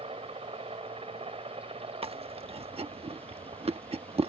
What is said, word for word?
(no speech)